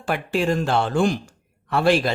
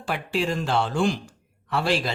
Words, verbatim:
பட்டிருந்தாலும் அவைகள்